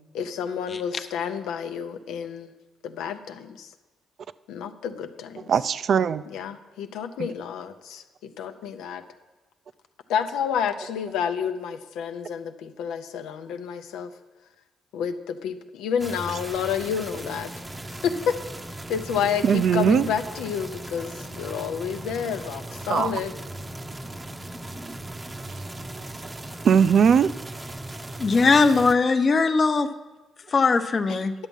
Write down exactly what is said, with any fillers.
If someone will stand by you in the bad times, not the good times. That's true. Yeah, he taught me lots. He taught me that. That's how I actually valued my friends and the people I surrounded myself with. The people, even now, Laura, you know that. It's why I keep coming back to you because you're always there, rock Oh. solid. Mm-hmm. Yeah, Laura, you're a little far from me.